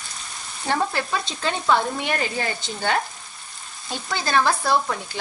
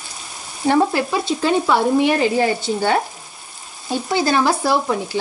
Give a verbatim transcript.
நம்ம pepper chicken இப்போ அருமையாக ரெடி ஆயிடுச்சுங்க. இப்போ இதை நம்ம சர்வ் பண்ணிக்கலாம்.